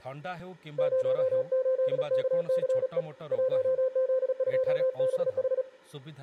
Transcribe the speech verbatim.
थंडा हेउ किंबा ज्वर हेउ किंबा जेकोनोसी छोट मोट रोग हेउ एठारे औषध सुविधा